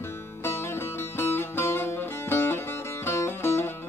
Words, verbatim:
(no speech)